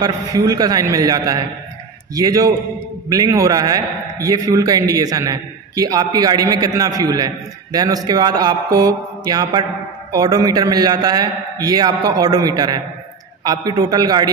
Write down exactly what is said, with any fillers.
पर फ्यूल का साइन मिल जाता है। ये जो ब्लिंक हो रहा है ये फ्यूल का इंडिकेशन है कि आपकी गाड़ी में कितना फ्यूल है। देन उसके बाद आपको यहाँ पर ऑडोमीटर मिल जाता है, ये आपका ऑडोमीटर है। आपकी टोटल गाड़ी